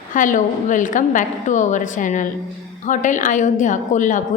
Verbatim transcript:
Hello, welcome back to our channel. Hotel Ayodhya Kolhapur